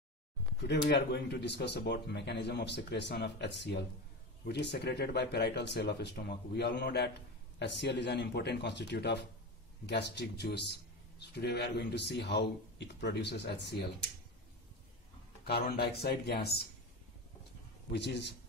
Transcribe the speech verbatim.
Today we are going to discuss about mechanism of secretion of H C l, which is secreted by parietal cell of stomach. We all know that H C l is an important constituent of gastric juice. So today we are going to see how it produces H C l. Carbon dioxide gas, which is